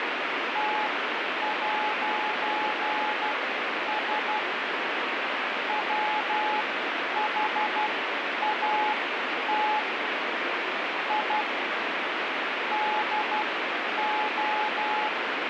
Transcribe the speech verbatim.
(no speech)